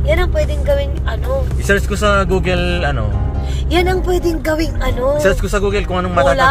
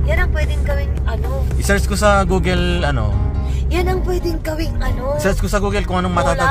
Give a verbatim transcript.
Yan ang pwedeng gawing ano. I-search ko sa Google ano. Yan ang pwedeng gawing ano. Search ko sa Google kung anong matatag